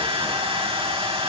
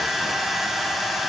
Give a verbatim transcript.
(no speech)